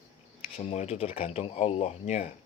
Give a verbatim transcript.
Semua itu tergantung Allahnya.